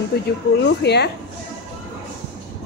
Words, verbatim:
tujuh puluh ya.